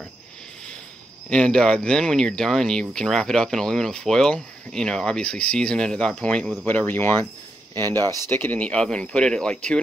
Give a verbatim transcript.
And uh, then when you're done, you can wrap it up in aluminum foil, you know, obviously season it at that point with whatever you want, and uh, stick it in the oven, put it at like two